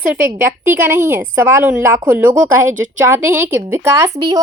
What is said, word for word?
सिर्फ एक व्यक्ति का नहीं है, सवाल उन लाखों लोगों का है जो चाहते हैं कि विकास भी हो